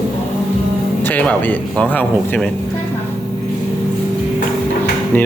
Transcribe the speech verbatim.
ใช่เปล่าพี่สองห้าหกใช่ไหมใช่ค่ะนี่